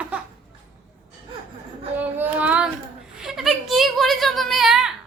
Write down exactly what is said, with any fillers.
ভগবান, এটা কি করেছো তুমি?